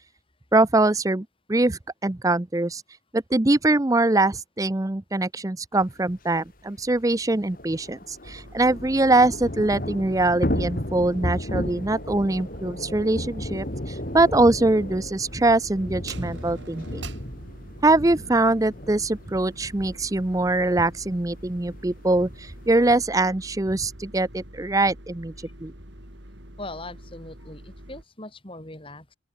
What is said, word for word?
Profiles are brief encounters, but the deeper, more lasting connections come from time, observation, and patience. And I've realized that letting reality unfold naturally not only improves relationships, but also reduces stress and judgmental thinking. Have you found that this approach makes you more relaxed in meeting new people? You're less anxious to get it right immediately. Well, absolutely. It feels much more relaxed.